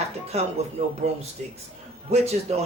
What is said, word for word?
have to come with no broomsticks. Witches don't